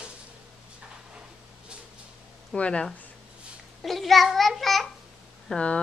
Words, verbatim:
What else? Oh.